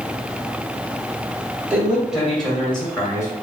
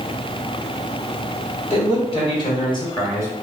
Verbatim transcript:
They looked at each other in surprise.